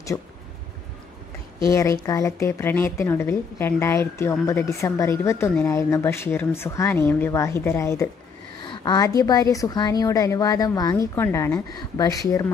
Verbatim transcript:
ഏറെക്കാലത്തെ പ്രണയത്തിനൊടുവിൽ രണ്ടായിരത്തി ഒമ്പത് ഡിസംബർ ഇരുപത്തൊന്നിനായിരുന്നു ബഷീറും സുഹാനയും വിവാഹിതരായത്. ആദ്യ ഭാര്യ സുഹാനയോട് അനുവാദം വാങ്ങിക്കൊണ്ടാണ് ബഷീർ